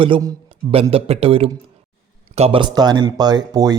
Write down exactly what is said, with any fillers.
ലും ബന്ധപ്പെട്ടവരും ഖബർസ്ഥാനിൽ പോയി